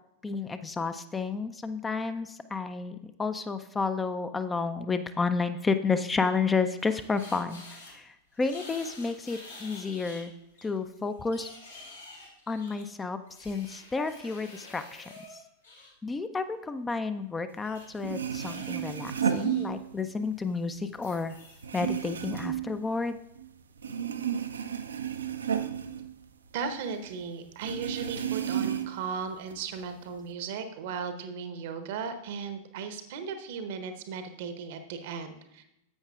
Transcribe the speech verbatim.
being exhausting sometimes. I also follow along with online fitness challenges just for fun. Rainy days makes it easier to focus on myself since there are fewer distractions. Do you ever combine workouts with something relaxing, like listening to music or meditating afterward? Definitely. I usually put on calm instrumental music while doing yoga, and I spend a few minutes meditating at the end.